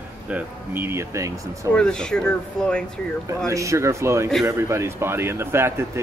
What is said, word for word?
the media things and so on. Or the sugar flowing through your body. The sugar flowing through everybody's body, and the fact that they